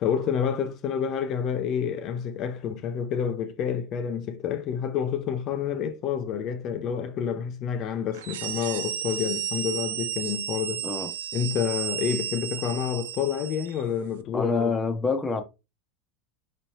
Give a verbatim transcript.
فقلت انا بقى تالتة سنة بقى هرجع بقى ايه امسك اكل ومش عارف ايه وكده، وبالفعل فعلا مسكت اكل لحد ما وصلت لمرحلة ان انا بقيت خلاص بقى رجعت اللي هو اكل لما بحس ان انا جعان بس مش عمال على بطال يعني. الحمد لله عديت يعني من الحوار ده. اه انت ايه بتحب تاكل عمال على بطال عادي يعني، ولا لما بتجوع برضه؟ انا باكل